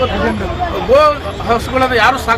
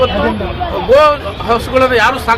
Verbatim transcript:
ಗೋ ಹಸುಗಳನ್ನು ಯಾರು